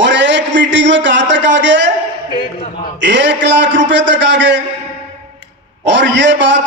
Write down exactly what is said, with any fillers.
और एक मीटिंग में कहां तक आ गए? एक लाख रुपए तक आ गए। और ये बात